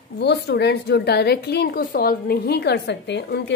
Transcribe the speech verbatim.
वो स्टूडेंट्स जो डायरेक्टली इनको सॉल्व नहीं कर सकते, उनके